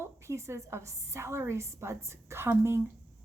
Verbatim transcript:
pieces of celery spuds coming